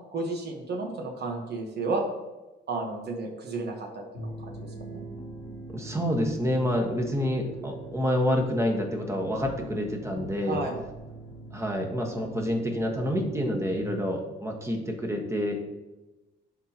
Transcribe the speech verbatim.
ご自身とのその関係性はあの全然崩れなかったっていうような感じですかね。そうですね、まあ、別に、おお前は悪くないんだってことは分かってくれてたんで、はい。はい、まあ、その個人的な頼みっていうので、いろいろ、ま、聞いてくれて